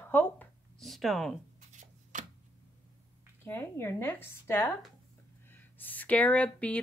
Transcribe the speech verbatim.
Hope stone. Okay, your next step, scarab bead